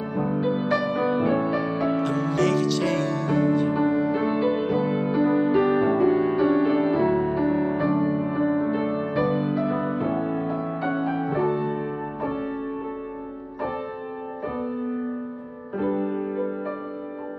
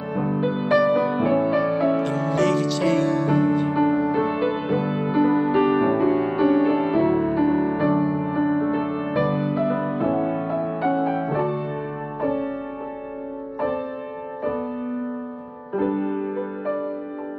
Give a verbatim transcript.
make a change.